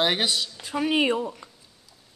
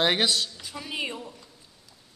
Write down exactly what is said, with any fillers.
Vegas? It's from New York.